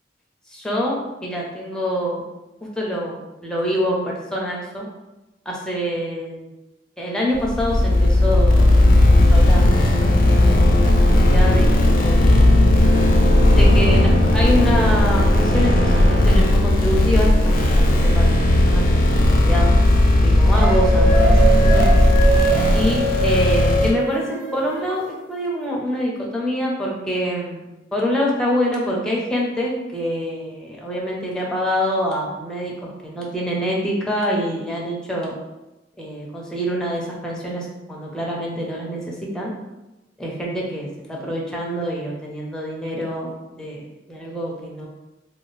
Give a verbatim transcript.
Yo, mira, tengo, justo lo, lo vivo en persona eso. Hace, el año pasado se empezó, se empezó a hablar mucho de la posibilidad de que, de que las- hay una pensiones que son pensiones no contributivas, básicamente para personas con discapacidad, tipo magos, y eh, que me parece, por un lado, es medio como una dicotomía, porque por un lado está bueno porque hay gente que obviamente le ha pagado a médicos que no tienen ética y le han hecho eh, conseguir una de esas pensiones cuando claramente no las necesitan. Es gente que se está aprovechando y obteniendo dinero de, de algo que no